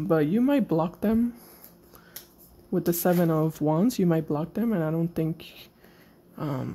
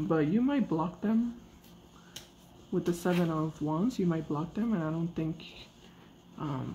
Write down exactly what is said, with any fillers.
But you might block them. With the Seven of Wands, you might block them, and I don't think um,